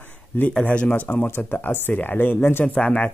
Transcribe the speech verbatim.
للهجمات المرتدة السريعة. لن تنفع معك